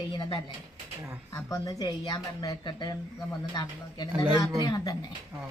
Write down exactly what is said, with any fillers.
ചെയ്യുന്നതല്ലേ, അപ്പൊ ഒന്ന് ചെയ്യാൻ പറഞ്ഞേക്കട്ടെ, ഒന്ന് നടന്നു നോക്കിയാൽ രാത്രി അങ്ങനെ തന്നെ.